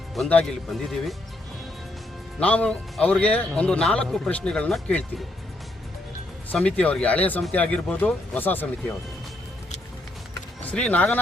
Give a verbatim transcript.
ಒಂದಾಗಿ ಇಲ್ಲಿ ಬಂದಿದ್ದೀವಿ. ನಾವು ಅವ್ರಿಗೆ ಒಂದು ನಾಲ್ಕು ಪ್ರಶ್ನೆಗಳನ್ನ ಕೇಳ್ತೀವಿ ಸಮಿತಿಯವರಿಗೆ, ಹಳೆಯ ಸಮಿತಿ ಆಗಿರ್ಬೋದು, ಹೊಸ ಸಮಿತಿಯವರು. ಶ್ರೀ ನಾಗನಾಥ